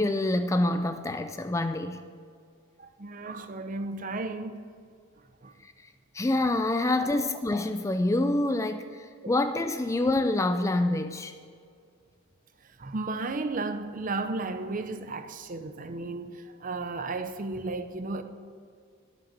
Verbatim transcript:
You'll come out of that so one day. Yeah, surely I'm trying. Yeah, I have this question for you. Like, what is your love language? My love, love language is actions. I mean, uh, I feel like, you know,